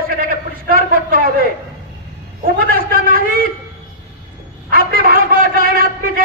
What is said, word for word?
সেটাকে পরিষ্কার করতে হবে। উপদেষ্টা নাহিদ, আপনি ভালো করে জানেন আপনি যে